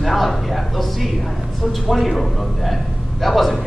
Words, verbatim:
personality gap. They'll see, some twenty-year-old wrote that. That wasn't